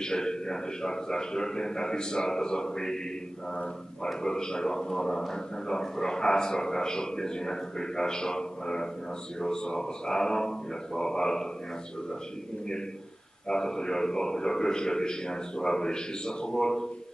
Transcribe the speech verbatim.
és egy jelentős változás történt, tehát visszaállt az a régi uh, gazdaság normál menet, amikor a háztartások pénzügyi megtakarítása uh, finanszírozza az állam, illetve a vállalatok finanszírozási igényét. Látható, hogy a, hogy a költségvetés hiány továbbra is visszafogott,